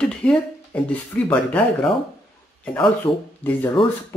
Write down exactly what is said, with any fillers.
here in this free body diagram, and also there is a role support